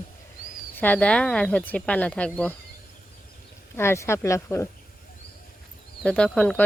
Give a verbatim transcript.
সাদা আর হচ্ছে পানা থাকবো আর শাপলা ফুল। তো তখন